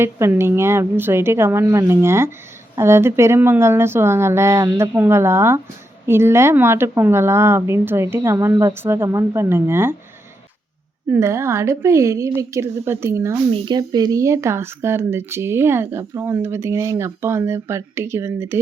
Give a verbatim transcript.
பண்ணீங்க அப்படின்னு சொல்லிட்டு கமெண்ட் பண்ணுங்கள். அதாவது பெரும்பொங்கல்னு சொல்லுவாங்கள்ல, அந்த பொங்கலா இல்லை மாட்டுப் பொங்கலா அப்படின்னு சொல்லிட்டு கமெண்ட் பாக்ஸில் கமெண்ட் பண்ணுங்கள். இந்த அடுப்பை எரிய வைக்கிறது பார்த்திங்கன்னா மிகப்பெரிய டாஸ்க்காக இருந்துச்சு. அதுக்கப்புறம் வந்து பார்த்திங்கன்னா எங்கள் அப்பா வந்து பட்டிக்கு வந்துட்டு